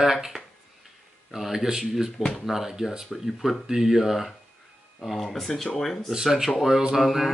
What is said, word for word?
back. Uh, I guess you use, well, not I guess, but you put the uh, um, essential oils. Essential oils on mm-hmm. there.